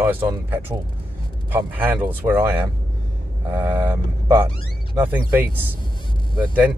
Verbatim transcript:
on petrol pump handles where I am, um, but nothing beats the dent